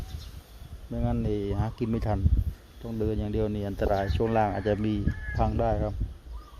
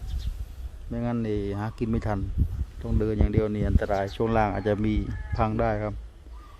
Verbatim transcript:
ไม่งั้นนี่หากินไม่ทันต้องเดินอย่างเดียวนี่อันตรายช่วงล่างอาจจะมีพังได้ครับ